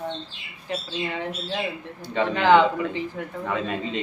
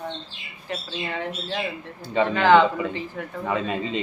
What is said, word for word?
ਟੱਪਰੀਆਂ ਵਾਲੇ ਸਮਝਾ ਦਿੰਦੇ ਸੀ ਨਾਲ ਆਪ ਨੂੰ ਟੀ-ਸ਼ਰਟ ਨਾਲੇ ਮੈਂ ਵੀ